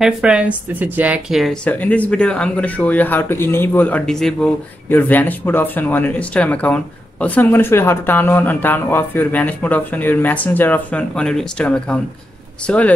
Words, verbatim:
Hey friends, this is Jack here. So in this video I'm going to show you how to enable or disable your vanish mode option on your Instagram account. Also I'm going to show you how to turn on and turn off your vanish mode option, your messenger option on your Instagram account. So let's